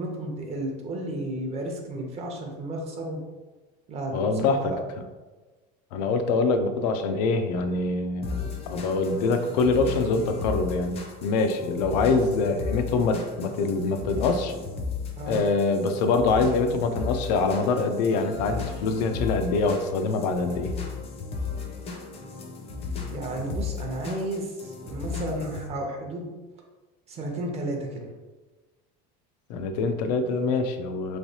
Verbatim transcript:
قيمتهم تقل تقول لي يبقى ريسك ان في عشرة في المية خسرهم؟ لا دي اه بصراحة. براحتك. انا قلت اقول لك برضه عشان ايه يعني، ابقى اديتك كل الاوبشنز وانت تقرر يعني. ماشي لو عايز قيمتهم ما ما تل- ما تنقصش. اه. آه بس برضه عايز قيمتهم ما تنقصش على مدار قد ايه يعني؟ انت عايز الفلوس دي هتشيلها قد ايه او هتستخدمها بعد قد ايه؟ يعني بص انا عايز مثلا ح- حدود سنتين تلاتة كده. سنتين تلاتة ماشي. هو